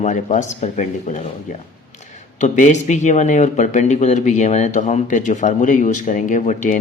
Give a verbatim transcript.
हमारे पास परपेंडिकुलर हो गया। तो बेस भी गिवन है और परपेंडिकुलर भी गिवन है, तो हम फिर जो फार्मूले यूज़ करेंगे वो टेन